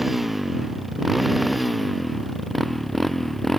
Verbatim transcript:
(no speech)